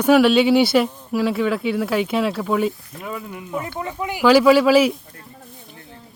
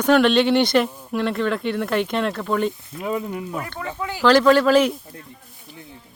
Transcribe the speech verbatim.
രസമുണ്ടല്ലേ ഗിനീഷേ ഇങ്ങനൊക്കെ ഇവിടെ ഇരുന്ന് കഴിക്കാനൊക്കെ പൊളി പൊളി പൊളി പൊളി